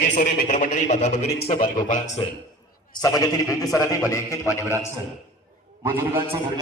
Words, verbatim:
सोरे मित्रमंडळी माता भगिनींचं बालगोपाळांचं समाजातील विविध स्तरातील वलयांकित मान्यवरांचं बुजुर्गांचं